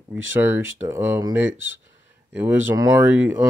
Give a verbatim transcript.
resurged the um, Nets. It was Amari